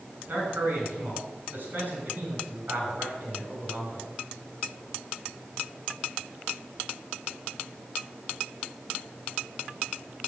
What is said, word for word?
North Korea came up to strengthen Finland in battle right in and overwhelmed them.